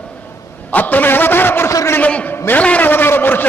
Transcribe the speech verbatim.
அத்தனை அவதார புருஷர்களிலும் மேலான அவதார புருஷர்